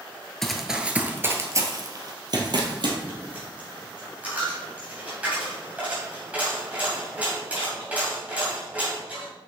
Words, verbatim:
(no speech)